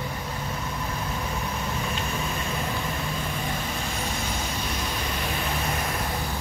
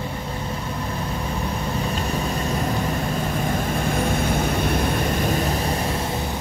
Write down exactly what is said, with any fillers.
(no speech)